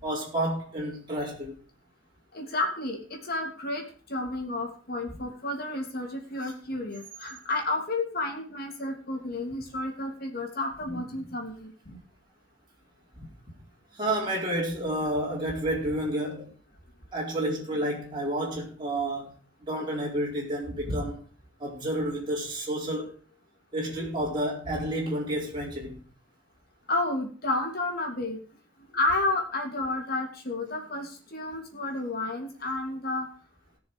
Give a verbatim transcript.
or spark interest. Exactly. It's a great jumping off point for further research if you are curious. I often find myself googling historical figures after watching something. Huh, me too. It's uh, a gateway doing uh, actual history. Like I watched uh, Downton Ability, then become observed with the social history of the early twentieth century. Oh, Downtown Abbey. I adore that show. The costumes were divine and the